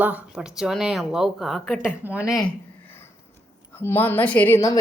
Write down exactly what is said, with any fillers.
പഠിച്ചോനെ അള്ളാഹു കാക്കട്ടെ മോനെ. ഉമ്മ എന്നാൽ ശരി, എന്നാൽ